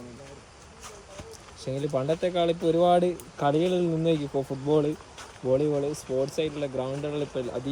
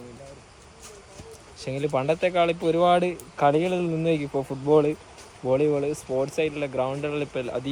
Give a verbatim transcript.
പക്ഷേങ്കിൽ പണ്ടത്തെക്കാൾ ഇപ്പോൾ ഒരുപാട് കളികളിൽ നിന്ന് ഇപ്പോൾ ഫുട്ബോള്, വോളിബോള്, സ്പോർട്സ് ആയിട്ടുള്ള ഗ്രൗണ്ടുകളിൽ ഇപ്പോൾ അധികം